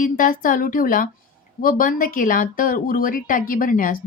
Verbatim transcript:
तीन तास चालू ठेवला व बंद केला तर उर्वरित टाकी भरण्यास